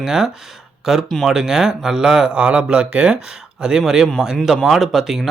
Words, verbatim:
கருப்பு மாடுங்க, நல்லா ஆலா பிளாக்கு. அதே மாதிரியே மா இந்த மாடு பார்த்தீங்கன்னா